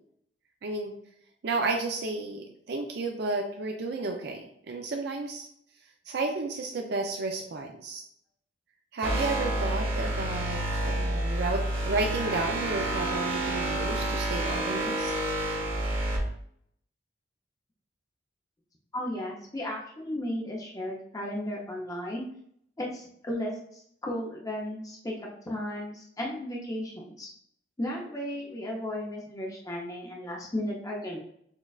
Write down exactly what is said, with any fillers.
I mean, now I just say thank you, but we're doing okay. And sometimes silence is the best response. Have you ever thought about uh, route, writing down your overthinking goals to stay organized? Oh, yes, we actually made a shared calendar online. It's lists school events, pickup times, and vacations. That way, we avoid misunderstanding and last minute arguments.